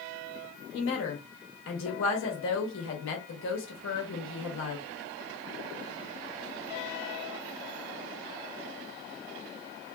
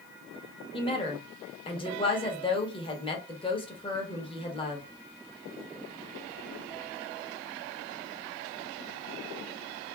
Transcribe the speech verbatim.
He met her, and it was as though he had met the ghost of her whom he had loved.